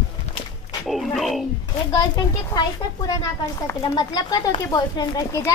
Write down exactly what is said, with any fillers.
Oh no! एक girlfriend के ख्वाहिश तक पूरा ना कर सकला, मतलब का तो के बॉयफ्रेंड रख के जा